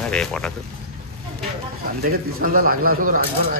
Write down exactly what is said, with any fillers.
repot tuh. Andai kan tisan lah lagla tuh ragbor